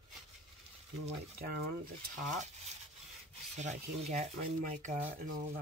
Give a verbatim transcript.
and wipe down the top so that I can get my mica and all that